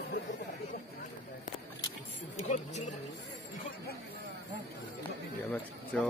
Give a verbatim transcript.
Iya, Mas.